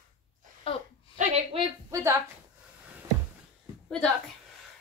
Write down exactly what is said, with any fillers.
Oh, okay, we're, we're duck. We're duck.